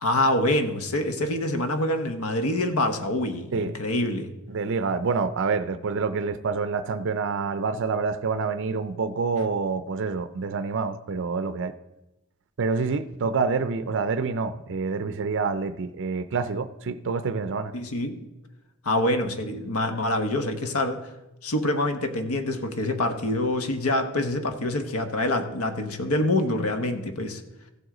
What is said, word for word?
Ah, bueno, este, este fin de semana juegan el Madrid y el Barça. Uy, Sí, increíble. de liga. Bueno, a ver, después de lo que les pasó en la Champions al Barça, la verdad es que van a venir un poco, pues eso, desanimados, pero es lo que hay. Pero sí, sí, toca derbi, o sea, derbi no, eh, derbi sería Atleti. Eh, clásico, sí, toca este fin de semana. Sí, sí. Ah, bueno, seri- ma- maravilloso. Hay que estar supremamente pendientes porque ese partido, sí, ya, pues ese partido es el que atrae la, la atención del mundo realmente. Pues